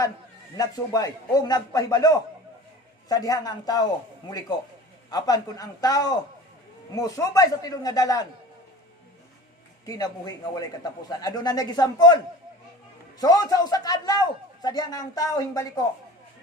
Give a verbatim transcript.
nagsubay o nagpahibalo sa dihang ang tao muliko. Apan kung ang tao musubay sa tinud nga dalan, kinabuhi nga walay katapusan. Aduna nagisampol. So sa usa ka adlaw sa dihang ang tao himbaliko,